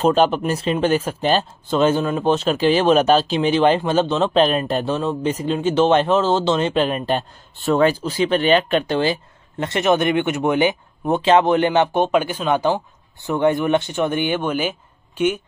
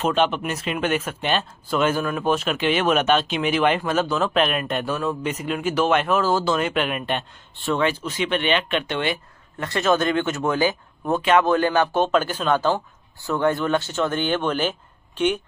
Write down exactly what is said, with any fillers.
Photo आप अपनी screen पे देख सकते हैं। सो गाइस उन्होंने पोस्ट करके ये बोला था कि मेरी वाइफ मतलब दोनों प्रेग्नेंट है, दोनों बेसिकली उनकी दो वाइफ है और वो दोनों ही प्रेग्नेंट है। सो गाइस उसी पर रिएक्ट करते हुए लक्ष्य चौधरी भी कुछ बोले। वो क्या बोले मैं आपको पढ़ के सुनाता हूँ। सो गाइस वो लक्ष्य चौधरी ये बोले कि